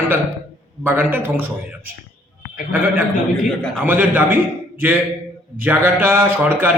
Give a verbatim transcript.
বাগানটা ধ্বংস হয়ে যাচ্ছে। আমাদের দাবি যে জায়গাটা সরকার